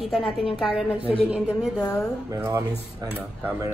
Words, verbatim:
Kita natin yung caramel filling in the middle. Meron kaming ano, camera